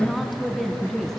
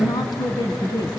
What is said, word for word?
not within today.